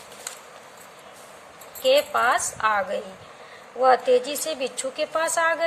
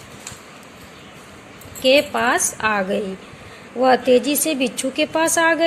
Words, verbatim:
के पास आ गई। वह तेजी से बिच्छू के पास आ गई।